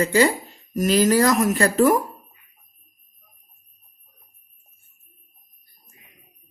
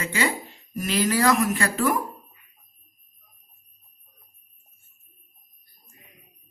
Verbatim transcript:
একে নিৰ্ণয় সংখ্যাটো